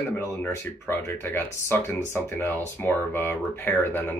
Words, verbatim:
In the middle of the nursery project, I got sucked into something else, more of a repair than a